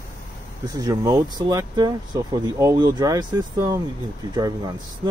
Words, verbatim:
This is your mode selector. So for the all-wheel drive system, if you're driving on snow,